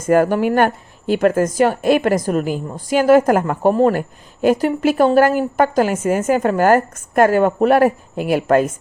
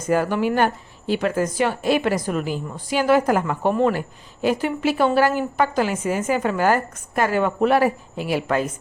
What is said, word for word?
obesidad abdominal, hipertensión e hiperinsulinismo, siendo estas las más comunes. Esto implica un gran impacto en la incidencia de enfermedades cardiovasculares en el país.